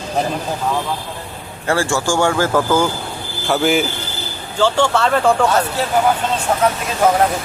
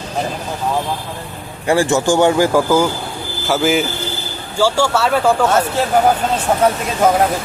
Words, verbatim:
এখানে যত বাড়বে তত খাবে, যত পারবে তত খাবে। আজকে বাবার সঙ্গে সকাল থেকে ঝগড়া